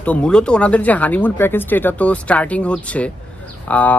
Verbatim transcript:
তো মূলত ওনাদের যে হানিমুন প্যাকেজটা এটা তো স্টার্টিং হচ্ছে